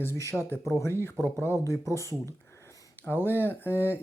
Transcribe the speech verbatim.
звіщати про гріх, про правду і про суд. Але